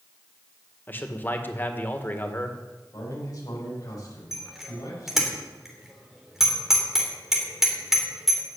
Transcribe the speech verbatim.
I shouldn't like to have the altering of her. Farming is one more costume. You might